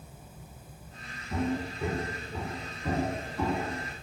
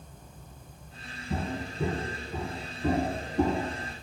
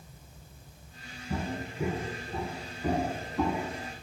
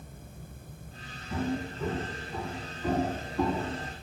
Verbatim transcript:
(no speech)